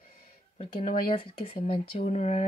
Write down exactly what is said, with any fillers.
porque no vaya a ser que se manche uno.